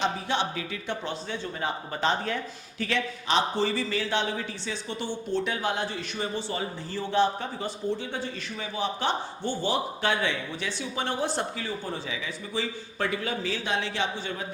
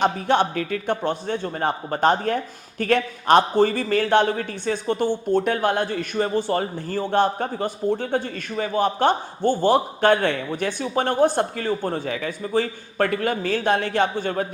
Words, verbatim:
अभी का अपडेटेड का प्रोसेस है जो मैंने आपको बता दिया है, ठीक है। आप कोई भी मेल डालोगे टीसीएस को तो वो पोर्टल वाला जो इशू है वो सॉल्व नहीं होगा आपका, बिकॉज पोर्टल का जो इशू है वो आपका वो वर्क कर रहे हैं, वो जैसे ओपन होगा सबके लिए ओपन हो जाएगा, इसमें कोई पर्टिकुलर मेल डालने की आपको जरूरत